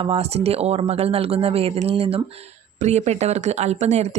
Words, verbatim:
നവാസിൻ്റെ ഓർമ്മകൾ നൽകുന്ന വേദനയിൽ നിന്നും പ്രിയപ്പെട്ടവർക്ക് അല്പനേരത്തെ